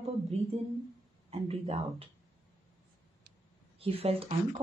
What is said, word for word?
Breathe in and breathe out. He felt uncomfortable.